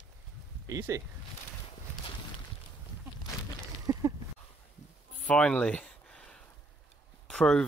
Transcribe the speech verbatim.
Easy. Finally, prove